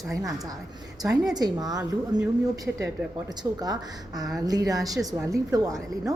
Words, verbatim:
join လာကြတယ် join တဲ့အချိန်မှာလူအမျိုးမျိုးဖြစ်တဲ့အတွက်ပေါ့တချို့ကအာ leadership ဆိုတာ lead လုပ်ရတယ်လीเนาะ